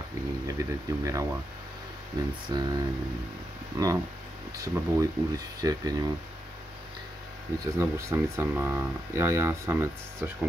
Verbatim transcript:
i ewidentnie umierała, więc no, trzeba było jej użyć w cierpieniu. Widzicie, znowu samica ma jaja, samec coś